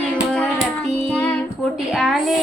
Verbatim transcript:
वरती पोटी आले